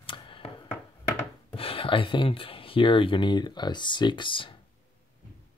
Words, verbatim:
I think here you need a six